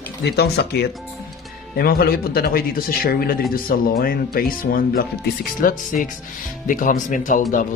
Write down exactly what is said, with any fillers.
Dito ang sakit. Eh mga kalugit, punta na kayo dito sa Sherwin Ladrido Salon, Phase one, Block fifty-six, Lot six, Dick Holmes Mental Double